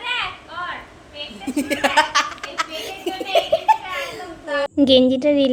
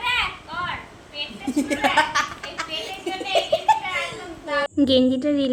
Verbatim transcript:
গেঞ্জিটা